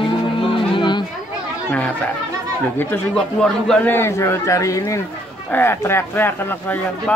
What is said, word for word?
Nah, tak begitu sih gua keluar juga nih, saya cari ini, eh teriak-teriak anak saya.